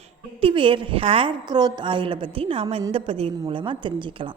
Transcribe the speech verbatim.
வெட்டிவேர் hair growth ஆயிலை பற்றி நாம் இந்த பதிவின் மூலமாக தெரிஞ்சுக்கலாம்.